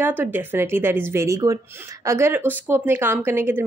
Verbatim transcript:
तो definitely that is very good. अगर उसको अपने काम करने के